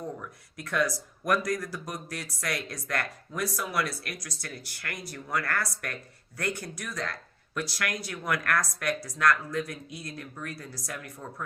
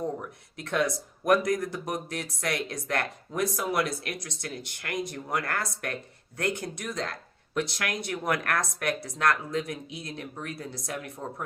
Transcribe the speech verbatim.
forward. Because one thing that the book did say is that when someone is interested in changing one aspect, they can do that. But changing one aspect is not living, eating, and breathing the seventy-four